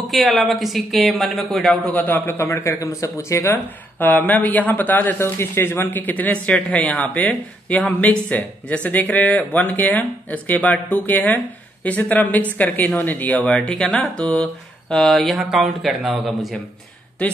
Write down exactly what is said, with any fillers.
के अलावा किसी के मन में कोई डाउट होगा तो आप लोग कमेंट करके मुझसे पूछिएगा। मैं यहाँ बता देता हूँ कि स्टेज वन के कितने सेट है। यहाँ पे यहाँ मिक्स है, जैसे देख रहे हैं वन के है, इसके बाद टू के है, इसी तरह मिक्स करके इन्होंने दिया हुआ है, ठीक है ना। तो यहाँ काउंट करना होगा मुझे।